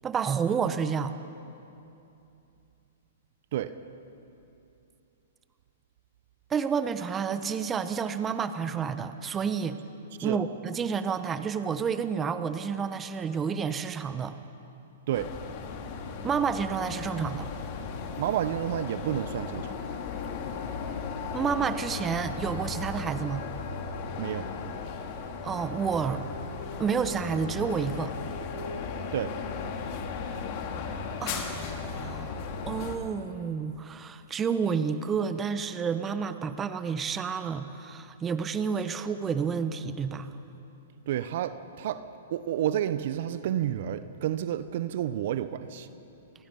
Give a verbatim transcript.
爸爸哄我睡觉。对。但是外面传来了鸡叫，鸡叫是妈妈发出来的，所以是。我的精神状态，就是我作为一个女儿，我的精神状态是有一点失常的。对。妈妈精神状态是正常的。妈妈精神状态也不能算正常。妈妈之前有过其他的孩子吗？没有。哦，我没有其他孩子，只有我一个。对。哦，只有我一个，但是妈妈把爸爸给杀了，也不是因为出轨的问题，对吧？对他，他，我我我再给你提示，他是跟女儿，跟这个跟这个我有关系。